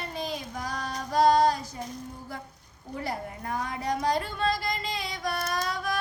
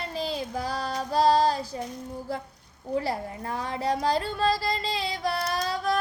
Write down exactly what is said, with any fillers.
வாவா சண்முகா உலக நாட மருமகனே வாவா